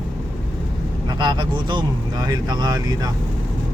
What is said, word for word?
nakakagutom dahil tanghali na.